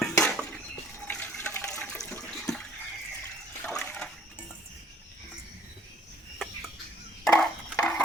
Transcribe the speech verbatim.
(no speech)